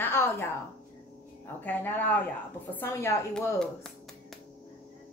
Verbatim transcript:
Not all y'all. Okay, not all y'all. But for some of y'all, it was.